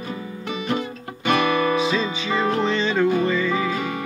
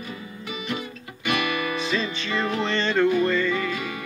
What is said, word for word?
since you went away.